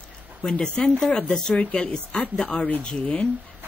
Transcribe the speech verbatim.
When the center of the circle is at the origin,